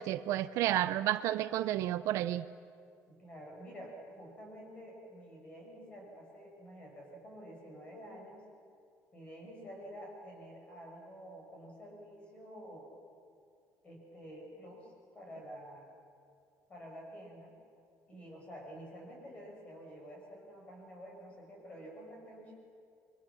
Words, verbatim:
Sí, puedes crear bastante contenido por allí. Claro, mira, justamente mi idea inicial, hace, imagínate, hace como diecinueve años, mi idea inicial era tener algo como un servicio este, plus para la, para la tienda. Y, o sea, inicialmente yo decía, oye, voy a hacer una página web, no sé qué, pero yo contacté a un chico